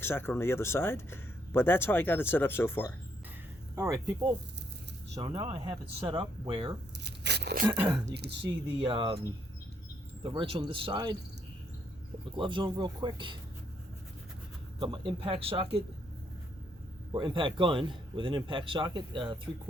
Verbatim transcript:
sucker on the other side. But that's how I got it set up so far. All right, people. So now I have it set up where you can see the um, the wrench on this side. Put my gloves on real quick. Got my impact socket or impact gun with an impact socket, uh, three quarter.